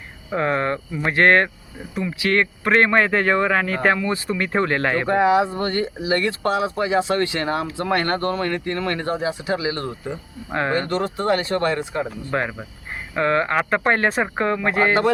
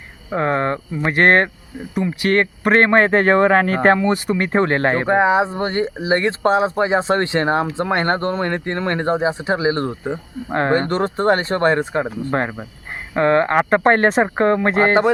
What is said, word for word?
म्हणजे तुमची एक प्रेम आहे त्याच्यावर आणि त्यामुळेच तुम्ही ठेवलेला आहे. काय आज म्हणजे लगेच पाहायलाच पाहिजे असा विषय ना. आमचं महिना दोन महिने तीन महिने जाऊ दे असं ठरलेलंच होतं. दुरुस्त झाल्याशिवाय बाहेरच काढत. बरं बरं. आता पहिल्यासारखं म्हणजे